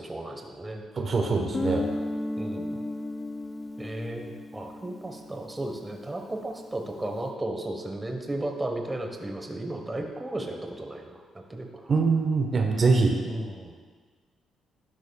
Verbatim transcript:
しょうがないですもんね。そうそうそうですね。うん。えー、和風パスタはそうですね。たらこパスタとか、あとそうですね。めんつゆバターみたいなの作りますけど、今大根おろしやったことないな。やってみようかな。うん、いやぜひ。